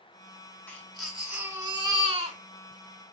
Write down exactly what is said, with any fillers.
(no speech)